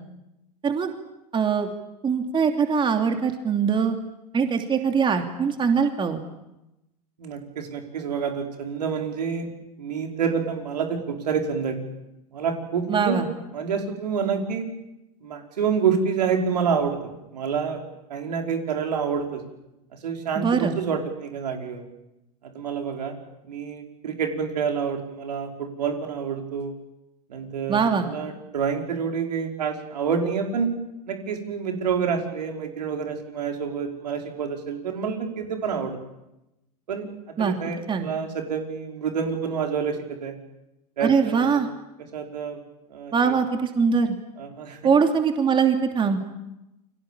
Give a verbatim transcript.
तर मग अ, तुमचा एखादा आवडता छंद आणि त्याची एखादी आठवण सांगाल का हो? नक्कीच, नक्कीच. बघा आता छंद म्हणजे मी तर आता मला तर खूप सारे छंद आहेत. मला खूप वाह! म्हणजे वाह! म्हणजे असं तुम्ही म्हणा, की मॅक्सिमम गोष्टी ज्या आहेत ते मला आवडतात. मला काही ना काही करायला आवडतंच. असं शांत बरं. बसूच वाटत नाही एका जागेवर. आता मला बघा, मी क्रिकेट पण खेळायला आवडतं, मला फुटबॉल पण आवडतो. नंतर वाह! वाह! मला ड्रॉइंग तर एवढी काही खास आवड नाही आहे, पण नक्कीच मी मित्र वगैरे असले, मैत्रीण वगैरे असली माझ्यासोबत, मला शिकवत असेल, तर मला नक्की ते पण आवडतं. पण आता वाह! कसं आहे, किती छान. मला सध्या मी मृदंग पण वाजवायला शिकत आहे. अरे त्यात अ, वाह! कसं आता अ, वाह! ते वाह! किती सुंदर. अ, थोडंसं मी तुम्हाला इथे थांबते.